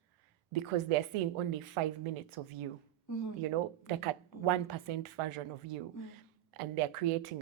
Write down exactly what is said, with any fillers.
because they're seeing only five minutes of you, mm-hmm. you know, like a one percent version of you, mm-hmm. and they're creating